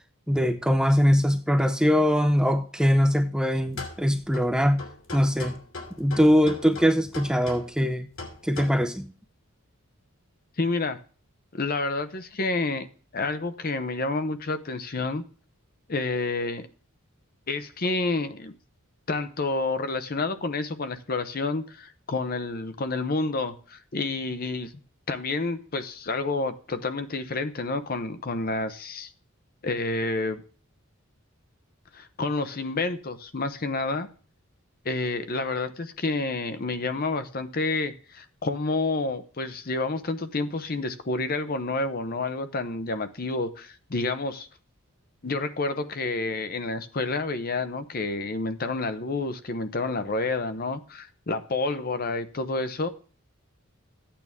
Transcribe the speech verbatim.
de cómo hacen esa exploración o qué no se pueden explorar. No sé. ¿Tú, tú qué has escuchado? ¿Qué, qué te parece? Sí, mira, la verdad es que algo que me llama mucho la atención eh, es que tanto relacionado con eso, con la exploración, con el, con el mundo y, y también pues algo totalmente diferente, ¿no? Con, con las eh, con los inventos, más que nada. Eh, la verdad es que me llama bastante cómo pues llevamos tanto tiempo sin descubrir algo nuevo, ¿no? Algo tan llamativo. Digamos, yo recuerdo que en la escuela veía, ¿no? Que inventaron la luz, que inventaron la rueda, ¿no? La pólvora y todo eso.